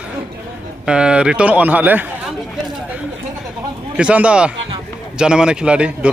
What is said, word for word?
return on हाले किसान दा जाने माने खिलाड़ी